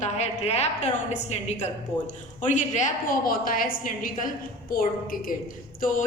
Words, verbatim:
है wrapped around cylindrical पोल, और ये रैप हुआ होता है सिलेंड्रिकल पोल के। तो